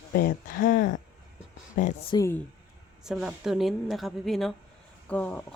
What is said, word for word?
แปดห้าแปดสี่สำหรับตัวเน้นนะคะพี่ๆเนาะก็